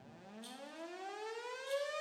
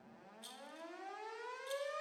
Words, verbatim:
(no speech)